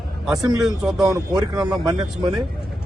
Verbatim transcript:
అసెంబ్లీని చూద్దామని కోరికనన్నా మన్నించమని